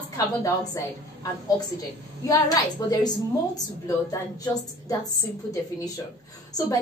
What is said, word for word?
carbon dioxide and oxygen. You are right, but there is more to blood than just that simple definition. So by